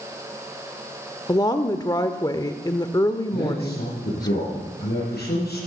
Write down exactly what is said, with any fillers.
Along the driveway in the early morning,